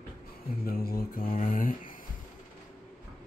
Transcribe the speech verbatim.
Windows look alright.